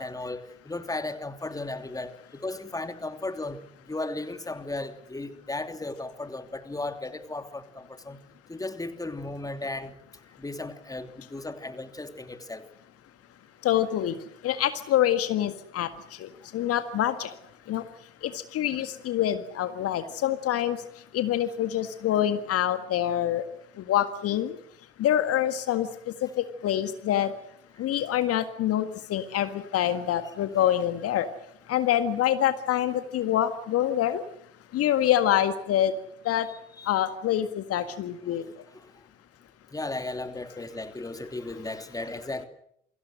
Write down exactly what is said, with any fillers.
and all. You don't find a comfort zone everywhere because you find a comfort zone. You are living somewhere the- that is your comfort zone, but you are getting for from comfort zone to just live the moment and be some uh, do some adventurous thing itself. Totally. You know, exploration is attitude, so not budget. You know, it's curiosity without legs. Sometimes, even if we're just going out there walking, there are some specific place that we are not noticing every time that we're going in there. And then by that time that you walk going there, you realize that that uh, place is actually beautiful. Yeah, like I love that phrase, like curiosity with legs. That exact